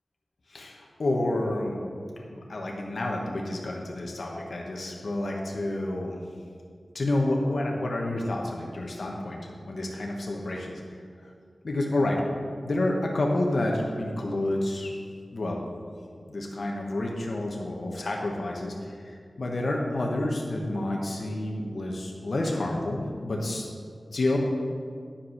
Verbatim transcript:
Or I like now that we just got into this topic, I just would like to to know what what, what are your thoughts on it, your standpoint on this kind of celebrations. Because all right, there are a couple that includes, well, this kind of rituals or of sacrifices, but there are others that might seem less less harmful, but still